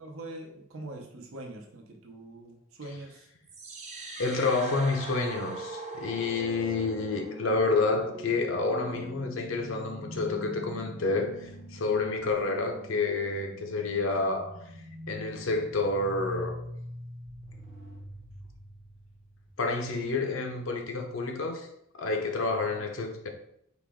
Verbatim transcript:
trabajo de- como es tus sueños, lo que tú sueñas. El trabajo de mis sueños. Y la verdad que ahora mismo me está interesando mucho esto que te comenté sobre mi carrera, que, que sería en el sector para incidir en políticas públicas. Hay que trabajar en el, sec-